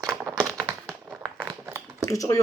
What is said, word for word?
Gusto ko yung